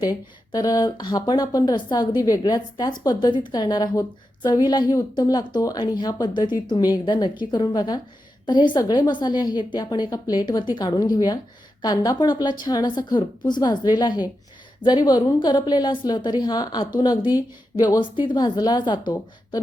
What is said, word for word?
तर हा पण आपण रस्सा अगदी वेगळ्याच त्याच पद्धतीत करणार आहोत. चवीलाही उत्तम लागतो आणि ह्या पद्धतीत तुम्ही एकदा नक्की करून बघा. तर हे सगळे मसाले आहेत ते आपण एका प्लेटवरती काढून घेऊया. कांदा पण आपला छान असा खरपूस भाजलेला आहे. जरी वरून करपलेला असलं तरी हा आतून अगदी व्यवस्थित भाजला जातो. तर